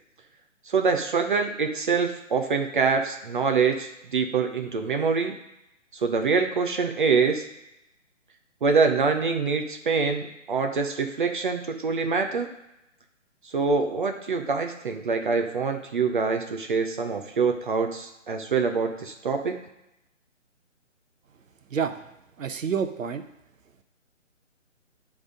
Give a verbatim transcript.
So the struggle itself often carves knowledge deeper into memory. So the real question is whether learning needs pain or just reflection to truly matter. So, what do you guys think? Like, I want you guys to share some of your thoughts as well about this topic. Yeah, I see your point,